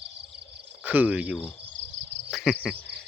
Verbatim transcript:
คืออยู่